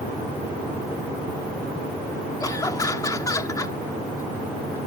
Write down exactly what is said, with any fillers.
(no speech)